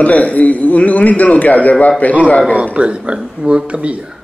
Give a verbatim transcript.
मतलब उन्हीं दिनों क्या जब आप पहली बार गए? वो तभी है।